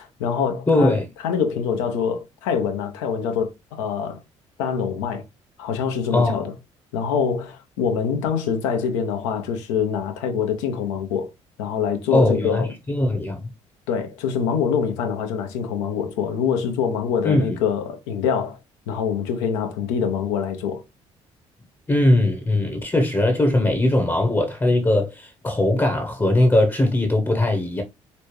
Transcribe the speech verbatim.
然后它对，它那个品种叫做泰文啊，泰文叫做呃大脑麦，好像是这么叫哦，的。然后我们当时在这边的话，就是拿泰国的进口芒果，然后来做哦，这个，原来是这样。对，就是芒果糯米饭的话，就拿进口芒果做；如果是做芒果的那嗯个饮料，然后我们就可以拿本地的芒果来做。嗯嗯，确实，就是每一种芒果，它的这个口感和那个质地都不太一样。